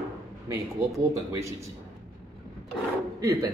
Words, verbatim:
美国波本威士忌，日本